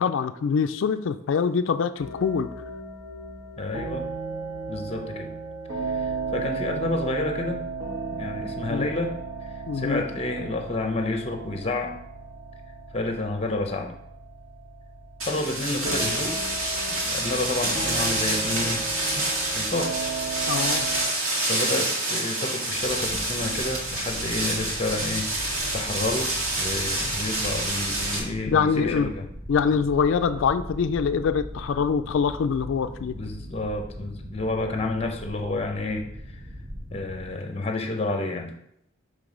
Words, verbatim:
طبعا دي صورة الحياة ودي طبيعة الكون. ايوه بالظبط كده. فكان في أرنبة صغيرة كده يعني اسمها ليلى، مهم. سمعت إيه الأخ ده عمال يصرخ ويزعق، فقالت أنا هجرب أساعده. قربت منه كده بهدوء. الأرنبة طبعا بتكون عاملة زي مين؟ الفار. اه. فبدأت تاخد في الشبكة بسنانها كده لحد إيه ما قدرت فعلا إيه تحرره ويطلع يعني ويسيب ال- الشبكة. يعني الصغيرة الضعيفة دي هي اللي قدرت تحرره وتخلصه من اللي هو فيه. بالظبط، اللي هو بقى كان عامل نفسه اللي هو يعني إيه، آه، اللي محدش يقدر عليه يعني.